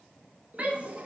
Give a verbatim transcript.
(no speech)